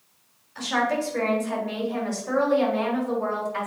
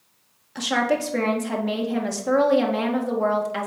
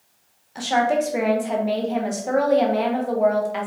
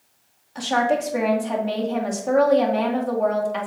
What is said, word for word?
A sharp experience had made him as thoroughly a man of the world as